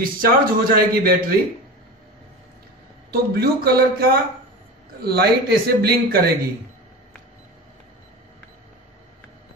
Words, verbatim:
Discharge हो जाएगी battery तो ब्लू कलर का लाइट ऐसे ब्लिंक करेगी।